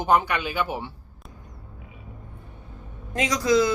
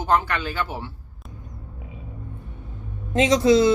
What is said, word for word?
พร้อมกันเลยครับผมนี่ก็คือ